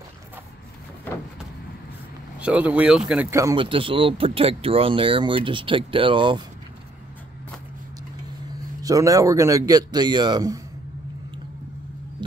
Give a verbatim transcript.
So the wheel's going to come with this little protector on there, and we just take that off. So now we're going to get the, uh,